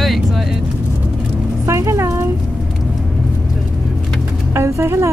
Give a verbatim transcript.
Very excited. Say hello. Oh, say hello.